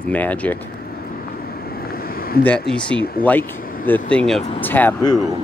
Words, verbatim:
magic. That, you see, like the thing of taboo,